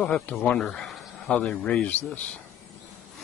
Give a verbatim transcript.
You'll have to wonder how they raise this.